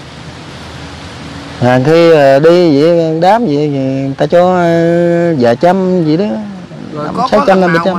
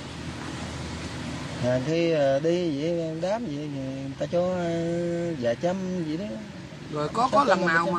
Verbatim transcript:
Hàng khi đi vậy đám vậy người ta cho vài trăm gì đó, sáu trăm năm mươi trăm.